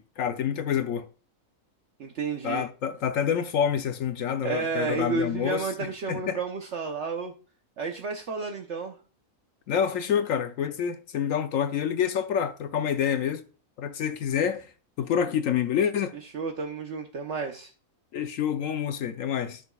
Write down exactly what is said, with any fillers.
Cara, tem muita coisa boa. Tá, Entendi. tá, tá até dando fome esse assunto já, dá- perto do É, horário de inclusive minha mãe almoço. tá me chamando pra almoçar lá. ô. A gente vai se falando então. Não, fechou, cara. Quando você, você me dá um toque. Eu liguei só pra trocar uma ideia mesmo. Para que você quiser, tô por aqui também, beleza? Fechou, tamo junto, até mais. Fechou, bom almoço aí. Até mais.